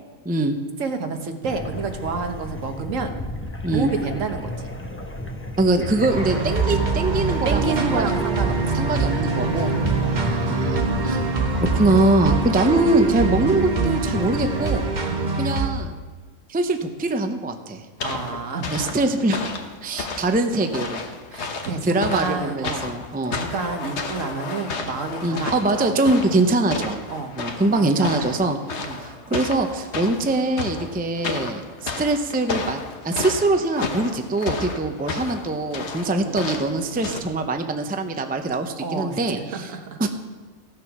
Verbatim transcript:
음. 스트레스 받았을 때 언니가 좋아하는 것을 먹으면 음. 도움이 된다는 거지. 아, 그, 그거 근데 땡기, 땡기는 거랑 땡기는 거랑 상관없, 상관이 없는 거고. 그렇구나. 나는 잘 먹는 것도 잘 모르겠고 그냥 현실 도피를 하는 것 같아. 아. 스트레스 풀려. 다른 세계로. 네, 드라마를 그러니까, 보면서. 어. 약간 입고 나면은 마음이 음. 어 맞아. 좀 괜찮아져. 어. 어, 금방 괜찮아져서. 그래서 원체 이렇게 스트레스를 아, 스스로 생각 모르지. 또 어떻게 또 뭘 하면 또 검사를 했더니 너는 스트레스 정말 많이 받는 사람이다 막 이렇게 나올 수도 있긴 한데